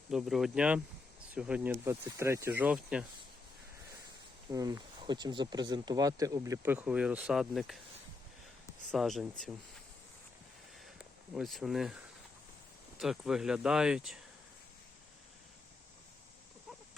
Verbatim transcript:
Доброго дня! Сьогодні двадцять третє жовтня. Хочемо запрезентувати обліпиховий розсадник саджанців. Ось вони так виглядають.